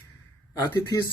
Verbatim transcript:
Atithis